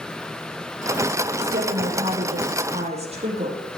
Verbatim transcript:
Second, the eyes twinkle.